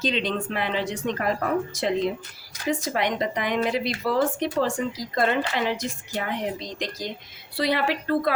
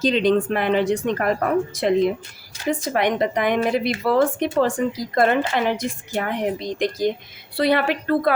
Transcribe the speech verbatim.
की रीडिंग्स मैं एनर्जीज निकाल पाऊँ। चलिए प्लीज़ डिवाइन बताएं मेरे व्यूअर्स के पर्सन की करंट एनर्जीज क्या है अभी। देखिए सो यहाँ पे टू